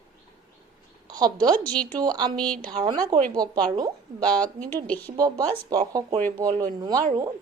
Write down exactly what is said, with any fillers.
শব্দ যিটো আমি ধাৰণা কৰিব পাৰোঁ বা কিন্তু দেখিব বা স্পৰ্শ কৰিবলৈ নোৱাৰোঁ